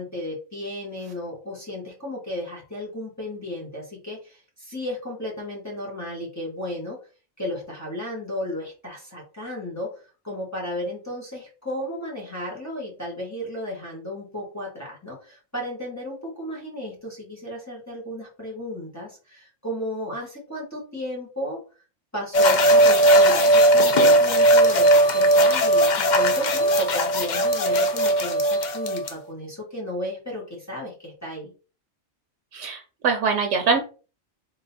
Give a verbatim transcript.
te detienen o, o sientes como que dejaste algún pendiente. Así que sí es completamente normal y qué bueno que lo estás hablando, lo estás sacando, como para ver entonces cómo manejarlo y tal vez irlo dejando un poco atrás, ¿no? Para entender un poco más en esto, sí quisiera hacerte algunas preguntas, como ¿hace cuánto tiempo pasó esta ruptura? ¿Cuánto tiempo te tienes viviendo como con esa culpa, con eso que no ves pero que sabes que está ahí? Pues bueno, ya